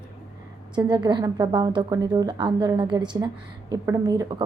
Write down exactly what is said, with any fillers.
చంద్రగ్రహణం ప్రభావంతో కొన్ని రోజులు ఆందోళన గడిచిన ఇప్పుడు మీరు ఒక